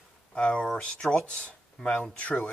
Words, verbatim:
our struts mount through it.